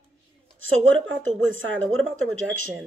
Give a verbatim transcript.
So what about the win silent? What about the rejection?